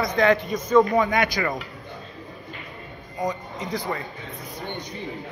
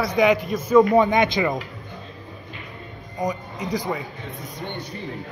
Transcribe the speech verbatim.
that you feel more natural or in this way. It's a strange feeling.